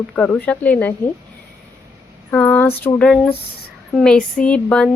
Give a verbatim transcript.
करू शकले नाही. स्टुडंट्स मेसी बन